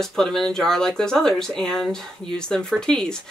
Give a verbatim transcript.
Just put them in a jar like those others and use them for teas.